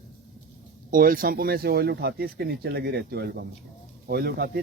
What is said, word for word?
oil sump में से oil उठाती है, इसके नीचे लगी रहती है ऑयल पंप, ऑयल उठाती है